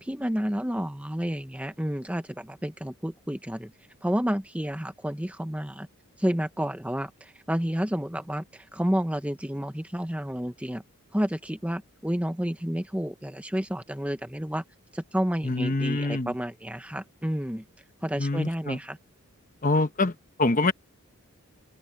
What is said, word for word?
พี่มานานแล้วเหรออะไรอย่างเงี้ยอืมก็อาจจะแบบว่าเป็นการพูดคุยกันเพราะว่าบางทีอะค่ะคนที่เขามาเคยมาก่อนแล้วอะบางทีถ้าสมมุติแบบว่าเขามองเราจริงๆมองที่ท่าทางเราจริงๆอะเขาอาจจะคิดว่าอุ๊ยน้องคนนี้ทำไม่ถูกอยากจะช่วยสอนจังเลยแต่ไม่รู้ว่าจะเข้ามาอืยังไงดีอะไรประมมาณเนี้ยค่ะอืมพอจะอืมช่วยได้ครับไหมคะโอ้ก็ผมก็ไม่